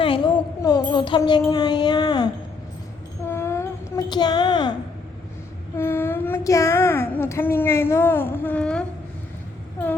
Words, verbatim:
ไหนลูกหนูหนูทำยังไงอ่ะอืมเมื่อกี้อืมเมื่อกี้หนูทำยังไงลูกอืม